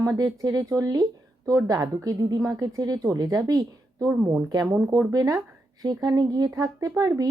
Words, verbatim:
আমাদের ছেড়ে চললি? তোর দাদুকে দিদিমাকে ছেড়ে চলে যাবি? তোর মন কেমন করবে না? সেখানে গিয়ে থাকতে পারবি?